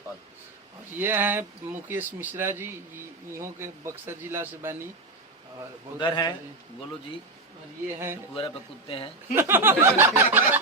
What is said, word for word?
और ये है मुकेश मिश्रा जी, यहाँ के बक्सर जिला से बनी। और उधर है गोलू जी, और ये है पूरा पे कुत्ते हैं।